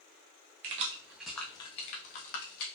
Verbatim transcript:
(no speech)